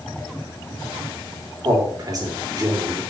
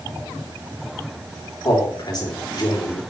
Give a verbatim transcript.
Pope President Joe Biden